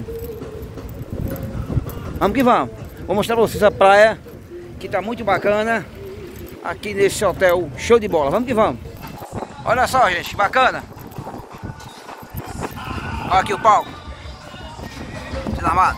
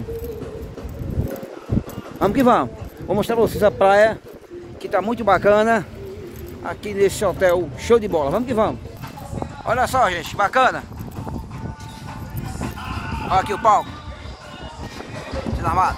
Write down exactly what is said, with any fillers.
Vamos que vamos. Vou mostrar pra vocês a praia, que tá muito bacana. Aqui nesse hotel, show de bola. Vamos que vamos. Olha só, gente, bacana. Olha aqui o palco. Desarmado.